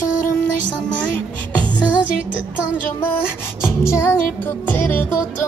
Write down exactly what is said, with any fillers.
처럼 날 삼아 있어질 듯한 조망 심장을 푹 찌르고 또